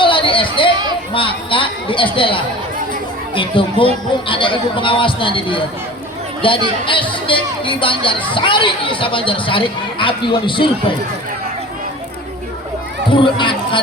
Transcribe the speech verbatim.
Sekolah di S D, maka di S D lah. Itu mumpung ada ibu pengawasnya di dia. Jadi S D di Banjarsari, Desa Banjarsari, abdi wani survei Quran